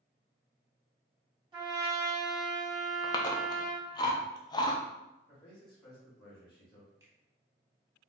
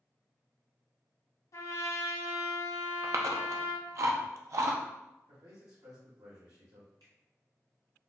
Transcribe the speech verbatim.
Her face expressed the pleasure she took.